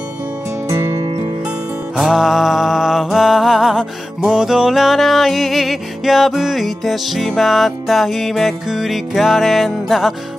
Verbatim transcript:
ああ戻らない破いてしまった日めくりカレンダー